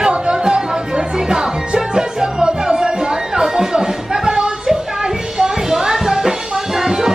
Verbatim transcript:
我刚刚好你们知道，宣传生活造成传导工作。